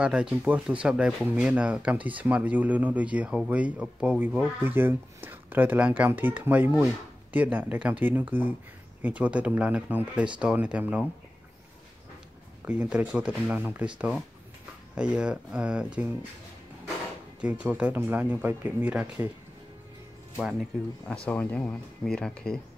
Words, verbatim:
đại chim pua tu sắp đạiผมមានកម្មវិធី Smart View លើនោះដូចជា Huawei Oppo Vivo គឺយើងត្រូវតឡើងកម្មវិធីថ្មីមួយទៀតណាដែលកម្មវិធីនោះគឺយើងចូលទៅដំឡើងនៅក្នុង Play Store នេះតែម្ដងគឺយើងត្រូវចូលទៅដំឡើងក្នុង Play Store ហើយយើងយើងចូលទៅដំឡើងយើងបាយពាក្យ Miracase បាទនេះគឺអក្សរអញ្ចឹងបាទ Miracase